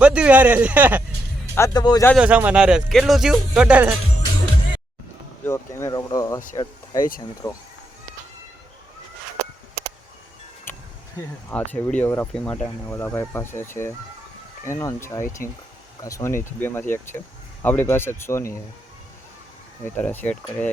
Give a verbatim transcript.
બધું હારે છે. આ તો બહુ જાજો સામાન હારે છે. કેટલું થયું ટોટલ? જો કેમેરો આપણો સેટ થાય છે મિત્રો. આ છે વિડીયોગ્રાફી માટે અને ઓલા ભાઈ પાસે છે કેનોન છે આઈ થિંક કા સોની છે, બેમાંથી એક છે. આપણી પાસે સોની છે. એ તારે સેટ કરે